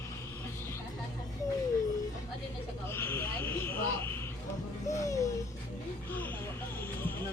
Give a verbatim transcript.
Ano na siya kaunti ay?